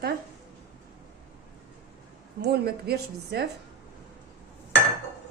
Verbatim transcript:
مول ما كبيرش بزاف.